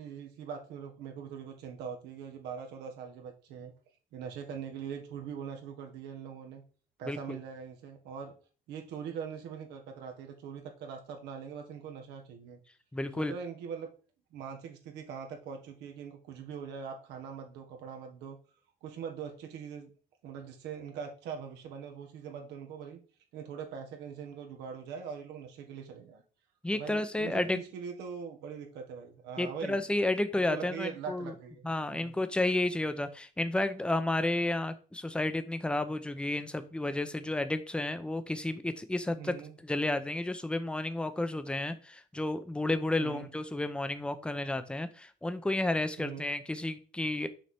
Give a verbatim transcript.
इसी बात की लोग मेरे को भी थोड़ी बहुत चिंता होती है कि ये बारह चौदह साल के बच्चे हैं, ये नशे करने के लिए झूठ भी बोलना शुरू कर दिया इन लोगों ने, पैसा मिल बिल्कुल। जाएगा कहीं से। और ये चोरी करने से भी नहीं क- कतराते, ये तो चोरी तक का रास्ता अपना लेंगे, बस इनको नशा चाहिए। सोच बिल्कुल। रहे हो इनकी मतलब मानसिक स्थिति कहाँ तक पहुंच चुकी है कि इनको कुछ भी हो जाए, आप खाना मत दो, कपड़ा मत दो, कुछ मत दो, अच्छी अच्छी चीजें, मतलब जिससे इनका अच्छा भविष्य बने वो चीजें मत दो इनको भली, लेकिन थोड़े पैसे कहीं से इनको जुगाड़ हो जाए और ये लोग नशे के लिए चले जाए। ये तो एक भाई तरह से इन चीज एडिक्ट, के लिए तो बड़ी दिक्कत है भाई। हाँ हाँ एक भाई, तरह से एडिक्ट हो इनको जाते लग हैं गई ना है, इनको। लत लग गई है। हाँ, इनको चाहिए ही चाहिए होता। इनफैक्ट हमारे यहाँ सोसाइटी इतनी खराब हो चुकी है इन सब की वजह से, जो एडिक्ट्स हैं वो किसी इस, इस हद तक हम्म चले जाते हैं कि जो सुबह मॉर्निंग वॉकर्स होते हैं, जो बूढ़े बूढ़े लोग हम्म जो सुबह मॉर्निंग वॉक करने जाते हैं, उनको ये हरेस करते हम्म हैं किसी की